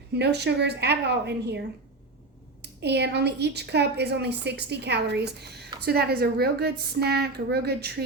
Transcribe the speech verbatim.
No sugars at all in here. And only each cup is only sixty calories. So that is a real good snack, a real good treat.